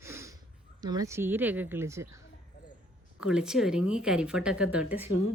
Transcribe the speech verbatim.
നമ്മുടെ ചീരയൊക്കെ കിളിച്ച് കുളിച്ച് ഒരുങ്ങി കരിപ്പൊട്ടൊക്കെ തൊട്ട്